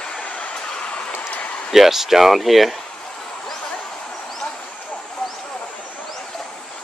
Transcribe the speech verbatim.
Yes, John here.